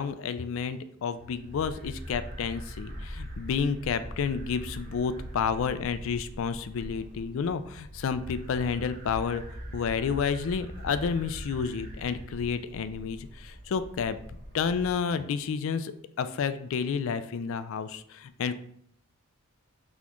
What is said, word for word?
Element of Big Boss is captaincy. Being captain gives both power and responsibility. You know, some people handle power very wisely, others misuse it and create enemies. So, captain uh, decisions affect daily life in the house, and